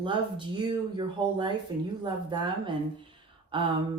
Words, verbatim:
loved you your whole life and you loved them, and um,